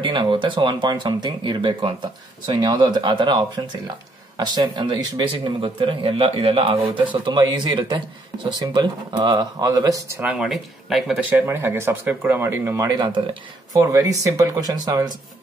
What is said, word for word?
ಆಗುತ್ತೆ. So one point something ಇರಬೇಕು ಅಂತ. ಸೊ ಇನ್ಯಾವುದೋ ಆ ತರ ಆಪ್ಷನ್ಸ್ ಇಲ್ಲ ಅಷ್ಟೇ. ಅಂದ್ರೆ ಇಷ್ಟು ಬೇಸಿಕ್ ನಿಮ್ಗೆ ಗೊತ್ತಿರೋ ಎಲ್ಲ ಇದೆಲ್ಲ ಆಗೋಗುತ್ತೆ. ಸೊ ತುಂಬಾ ಈಸಿ ಇರುತ್ತೆ. So simple. All the best. ಚೆನ್ನಾಗಿ ಮಾಡಿ, ಲೈಕ್ ಮತ್ತೆ ಶೇರ್ ಮಾಡಿ, ಹಾಗೆ ಸಬ್ಸ್ಕ್ರೈಬ್ ಕೂಡ ಮಾಡಿ ನೀವು ಮಾಡಿಲ್ಲ ಅಂತಂದ್ರೆ. ಫಾರ್ ವೆರಿ ಸಿಂಪಲ್ ಕ್ವಶನ್ಸ್ ನಾವ್